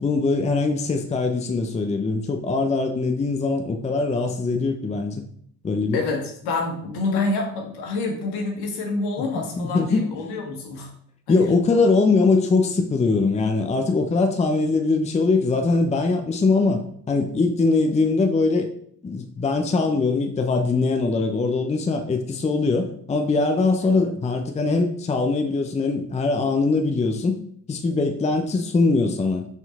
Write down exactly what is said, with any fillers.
Bunu böyle herhangi bir ses kaydı için de söyleyebilirim. Çok ard arda dinlediğin zaman o kadar rahatsız ediyor ki bence. Böyle bir Evet, ben bunu ben yapmadım. Hayır, bu benim eserim, bu olamaz falan diye mi oluyor musun? Ya o Hani kadar olmuyor ama çok sıkılıyorum. Yani artık o kadar tahmin edilebilir bir şey oluyor ki zaten hani ben yapmışım ama hani ilk dinlediğimde böyle ben çalmıyorum, ilk defa dinleyen olarak orada olduğun için etkisi oluyor. Ama bir yerden sonra artık hani hem çalmayı biliyorsun hem her anını biliyorsun. Hiçbir beklenti sunmuyor sana.